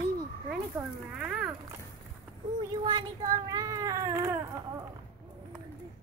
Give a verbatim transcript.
You want to go around? Ooh, you want to go around?